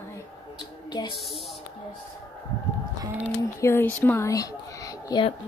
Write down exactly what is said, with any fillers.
I guess, yes. And here is my, yep.